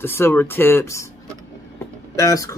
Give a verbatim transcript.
the silver tips. That's cool.